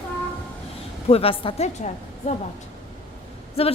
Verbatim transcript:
Pływa stateczek. Zobacz. Zobacz.